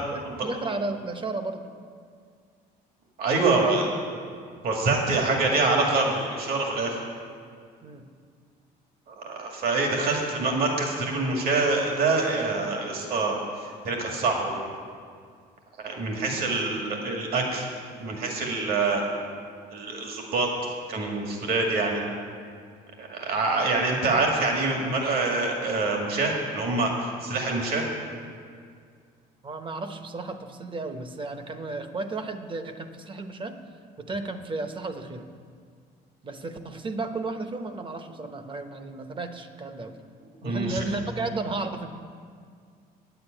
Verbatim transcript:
داخل على الاشاره برضه. ايوه وزعت حاجه ليها علاقه بالاشاره في الاخر. فايه دخلت مركز تدريب المشاة ده يا اسطى هي كانت صعبه من حيث الاكل، من حيث الضباط كانوا شداد يعني. يعني انت عارف يعني ايه مشاة اللي هم سلاح المشاة؟ هو ما اعرفش بصراحه التفاصيل دي قوي، بس يعني كان اخواتي واحد كان في سلاح المشاة والتاني كان في اسلحه الذخيره، بس التفاصيل بقى كل واحده فيهم انا ما اعرفش بصراحه، يعني ما تابعتش الكلام ده قوي. لما اجي اقدم هعرف.